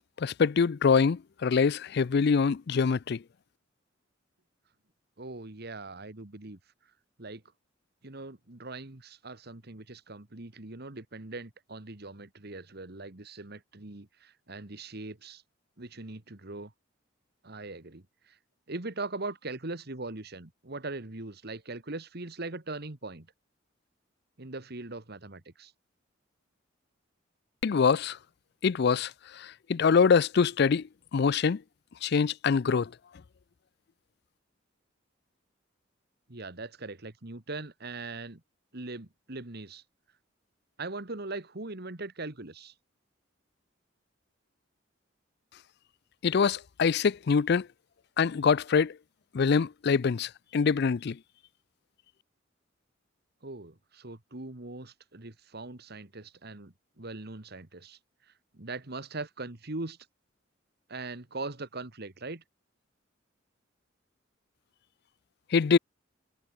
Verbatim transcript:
Perspective drawing relies heavily on geometry. Oh, yeah, I do believe. Like, you know, drawings are something which is completely, you know, dependent on the geometry as well, like the symmetry and the shapes which you need to draw. I agree. If we talk about calculus revolution, what are your views? Like, calculus feels like a turning point in the field of mathematics. It was, it was, it allowed us to study motion, change, and growth. Yeah, that's correct. Like Newton and Lib Leibniz. I want to know, like, who invented calculus? It was Isaac Newton and Gottfried Wilhelm Leibniz independently. Oh, so two most refound scientists and well-known scientists. That must have confused and caused a conflict, right? He did